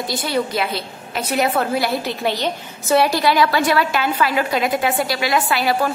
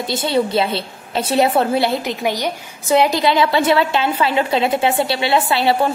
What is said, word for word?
अतिशय योग्य आहे. ऍक्च्युली हा फॉर्म्युला ही ट्रिक नाहीये. सो या ठिकाणी आपण जेव्हा टॅन फाइंड आउट करण्यात त्यासाठी आपल्याला साइन अपॉन